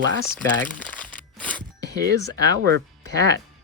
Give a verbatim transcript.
Last bag is our pet.